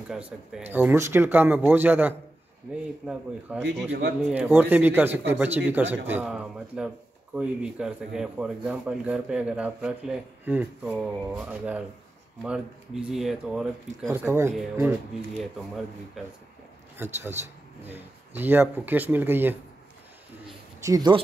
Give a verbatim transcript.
कर सकते हैं। और मुश्किल काम है बहुत ज़्यादा नहीं, इतना कोई खास मुश्किल नहीं है, औरतें भी कर सकते हैं, बच्चे भी कर सकते हैं। हाँ मतलब कोई भी कर सके। फॉर एग्जांपल घर पे अगर आप रख ले तो अगर मर्द बिजी है तो औरत भी कर सकती है, औरत बिजी है तो मर्द भी कर सकते हैं। अच्छा अच्छा जी, ये आपको कैश मिल गई है जी दोस्त।